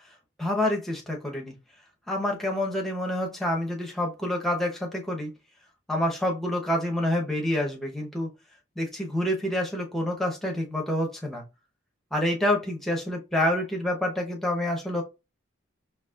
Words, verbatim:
ভাবারই চেষ্টা করিনি। আমার কেমন জানি মনে হচ্ছে আমি যদি সবগুলো কাজ একসাথে করি, আমার সবগুলো কাজই মনে হয় বেরিয়ে আসবে। কিন্তু দেখছি ঘুরে ফিরে আসলে কোনো কাজটাই ঠিকমতো হচ্ছে না। আর এইটাও ঠিক যে আসলে প্রায়োরিটির ব্যাপারটা কিন্তু আমি আসলে